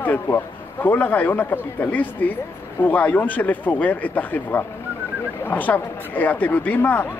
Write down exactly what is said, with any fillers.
כוח. כל הרעיון הקפיטליסטי הוא רעיון של לפורר את החברה. עכשיו, אתם יודעים מה?